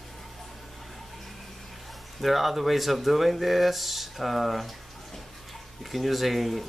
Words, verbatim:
There are other ways of doing this. Uh, you can use a